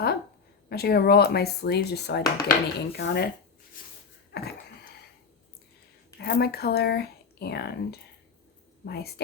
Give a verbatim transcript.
up. I'm actually going to roll up my sleeves just so I don't get any ink on it. Okay. I have my color and my stamp.